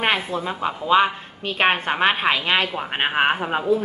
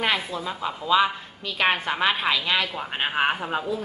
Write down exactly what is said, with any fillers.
ใน iPhone มากกว่าเพราะว่ามีการสามารถถ่ายง่ายกว่านะคะสำหรับอุ้ม